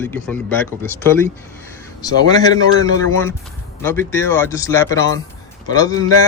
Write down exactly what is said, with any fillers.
leaking from the back of this pulley. So I went ahead and ordered another one. No big deal, I'll just slap it on. But other than that,